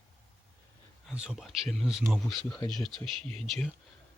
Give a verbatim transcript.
Zobaczymy, znowu słychać, że coś jedzie.